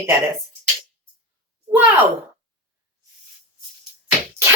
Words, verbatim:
caras. ¡Wow!